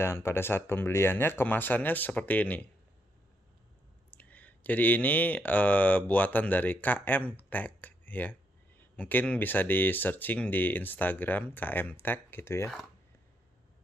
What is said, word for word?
Dan pada saat pembeliannya kemasannya seperti ini. Jadi ini uh, buatan dari K M Tech ya. Mungkin bisa di searching di Instagram K M Tech gitu ya.